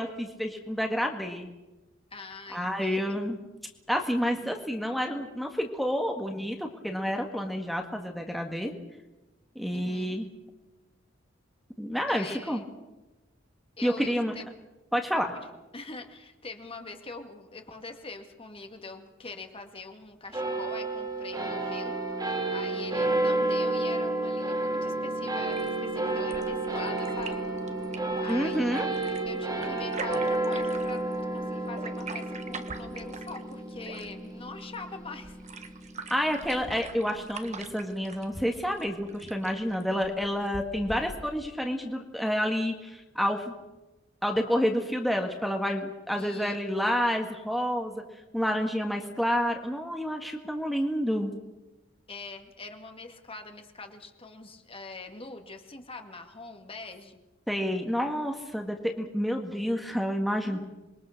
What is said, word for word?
eu fiz vestibular, agradei. Ah, Aí eu, assim, mas assim, não era, não ficou bonito, porque não era planejado fazer o degradê. uhum. E, ah, É, ficou. E eu eu queria, mu- teve, pode falar. teve uma vez que eu, aconteceu isso comigo, de eu querer fazer um cachecol, aí comprei um modelo, aí ele não deu e era uma linha muito específica, muito específica, ela era desse lado, sabe? Aí Uhum. eu tive que inventar outra coisa pra conseguir fazer uma peça com um novelo só, porque não achava mais. Ai, aquela, é, eu acho tão linda essas linhas, eu não sei se é a mesma que eu estou imaginando. Ela, ela tem várias cores diferentes do- é, ali ao, ao decorrer do fio dela. Tipo, ela vai, às vezes é lilás, rosa, um laranjinha mais claro. Não, eu acho tão lindo. É, era uma mesclada, mesclada de tons é, nude, assim, sabe? Marrom, bege. Sei. Nossa, deve ter, meu Deus, do céu, eu imagino.